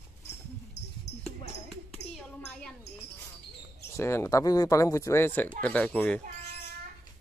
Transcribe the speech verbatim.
Iya lumayan nggih. Sen, tapi kuwi paling pucuke sik kethek kuwi.